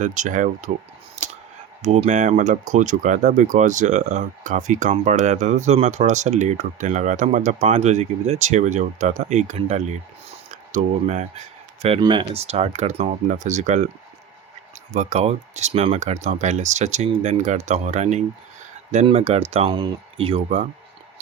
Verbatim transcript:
जो है वो तो वो मैं मतलब खो चुका था, बिकॉज़ काफ़ी काम पड़ जाता था, तो मैं थोड़ा सा लेट उठने लगा था। मतलब पाँच बजे की बजाय छः बजे उठता था, एक घंटा लेट। तो मैं फिर मैं स्टार्ट करता हूँ अपना फ़िज़िकल वर्कआउट, जिसमें मैं करता हूँ पहले स्ट्रेचिंग, देन करता हूँ रनिंग, देन मैं करता हूँ योगा।